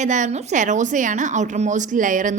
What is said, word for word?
ഏതായിരുന്നു സെറോസയാണ് outer most layer എന്ന്